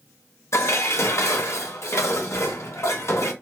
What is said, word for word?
(no speech)